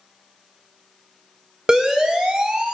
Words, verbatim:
(no speech)